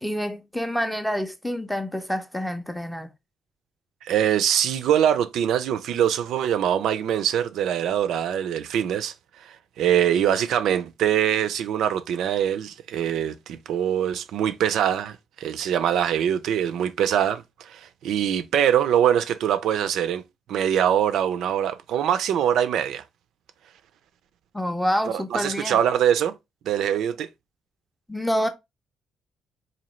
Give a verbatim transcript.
¿Y de qué manera distinta empezaste a entrenar? Eh, sigo las rutinas de un filósofo llamado Mike Mentzer de la era dorada del, del fitness. Eh, y básicamente sigo una rutina de él, eh, tipo es muy pesada, él se llama la Heavy Duty, es muy pesada, y, pero lo bueno es que tú la puedes hacer en media hora o una hora, como máximo hora y media. Oh, wow, ¿No ¿Has súper escuchado bien. hablar de eso? ¿Del Heavy Duty? No,